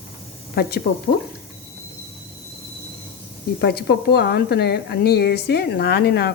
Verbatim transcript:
పచ్చిపప్పు, ఈ పచ్చిపప్పు ఆంతను అన్నీ వేసి నానిన